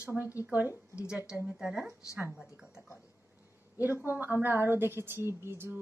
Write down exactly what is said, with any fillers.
সময় কি করে, লিজার টাইমে তারা সাংবাদিকতা করে। এরকম আমরা আরো দেখেছি বিজু